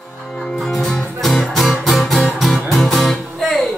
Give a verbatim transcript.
Hey!